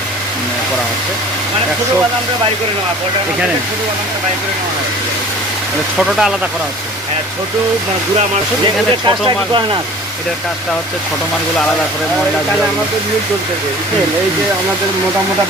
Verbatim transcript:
করা হচ্ছে। এখানে ছোটটা আলাদা করা হচ্ছে, হ্যাঁ ছোট গুড়া মাছ এখানে ছোট মাছ না, এটার কাজটা হচ্ছে ছোট মাছগুলো আলাদা করে ময়লা। আমাদের এই যে আমাদের মোটা মোটা